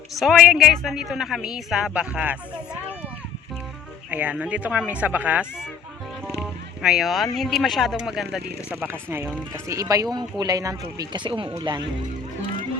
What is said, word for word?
So ayan guys, nandito na kami sa Bakas. Ayan, nandito kami sa Bakas. Ngayon, hindi masyadong maganda dito sa Bakas ngayon kasi iba yung kulay ng tubig kasi umuulan.